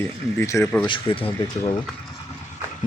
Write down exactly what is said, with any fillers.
ভিতরে প্রবেশ করতে হলে দেখতে পাবো।